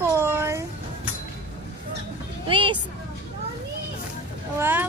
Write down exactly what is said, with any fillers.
Four. Twist. Wow.